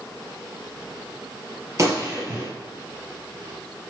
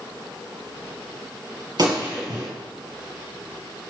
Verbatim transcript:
(no speech)